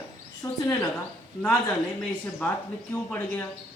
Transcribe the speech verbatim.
सोचने लगा, ना जाने मैं इसे बात में क्यों पड़ गया।